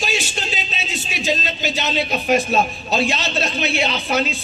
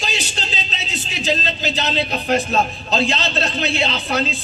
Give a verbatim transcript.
Risk देता है जिसके जन्नत में जाने का फैसला। और याद रखना ये आसानी